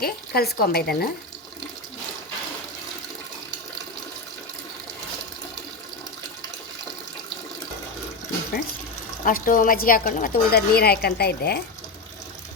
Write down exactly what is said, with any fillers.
ಕಲಿಸ್ಕೊಂಬ ಇದನ್ನು. ಫ್ರೆಂಡ್ಸ್ ಅಷ್ಟು ಮಜ್ಜಿಗೆ ಹಾಕ್ಕೊಂಡು ಮತ್ತು ಉಳಿದ ನೀರು ಹಾಕಂತ ಇದ್ದೆ.